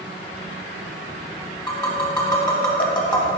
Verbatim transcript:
(no speech)